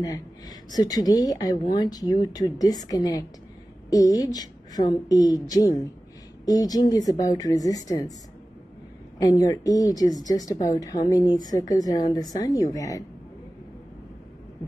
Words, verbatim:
that. So today I want you to disconnect age from aging. Aging is about resistance, and your age is just about how many circles around the sun you've had.